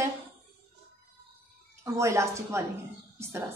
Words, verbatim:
वो इलास्टिक वाली हैं इस तरह से।